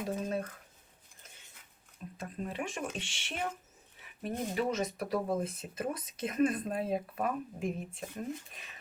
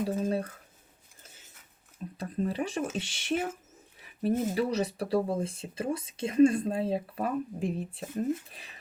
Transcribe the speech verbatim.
до них отак мережево. І ще мені дуже сподобалися ці трусики, я не знаю, як вам, дивіться.